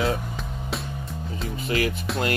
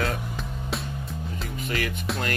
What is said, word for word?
As you can see, it's clean.